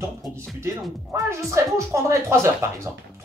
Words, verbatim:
temps pour discuter. Donc moi, je serais vous, je prendrais trois heures par exemple.